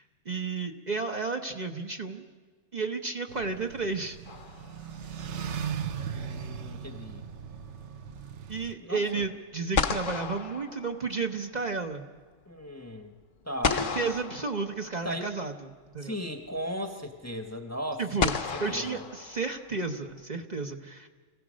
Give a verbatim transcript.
E ela, ela tinha vinte e um e ele tinha quarenta e três. Entendi. E Nossa. ele dizia que trabalhava muito e não podia visitar ela. Hum, tá. Certeza absoluta que esse cara tá era casado. Sim, com certeza. Nossa. Tipo, eu tinha certeza, certeza.